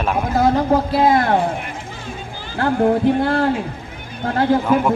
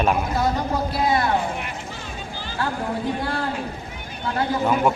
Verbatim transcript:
อบต.น้องบัวแก้วนำโดยทีมงานท่านนายก